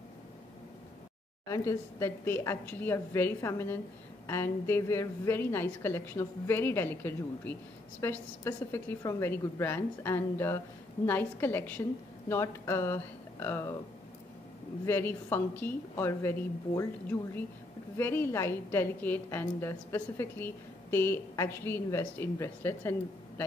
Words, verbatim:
is that they actually are very feminine and they wear very nice collection of very delicate jewelry, spe specifically from very good brands, and uh, nice collection, not uh, uh, very funky or very bold jewelry, but very light, delicate, and uh, specifically they actually invest in bracelets, and